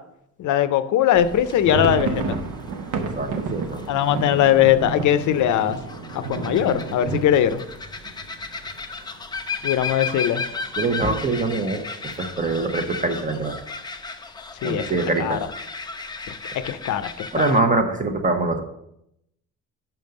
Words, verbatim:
La de Goku, la de Freezer y ahora la de Vegeta. Exacto, cierto. Ahora vamos a tener la de Vegeta. Hay que decirle a, a Fuenmayor, a ver si quiere ir. Pudiéramos decirle. Yo no sé si también es, pero es carita la entrada. Sí, es, sí, es carita. Cara. Es que es cara, es que es cara. Pero es más o menos casi lo que pagamos nosotros.